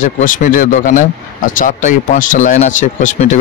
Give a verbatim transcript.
যে কসমেটিকের দোকানে আর চারটা কি পাঁচটা লাইন আছে কসমেটিক